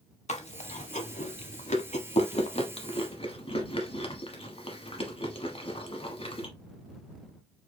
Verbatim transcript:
(no speech)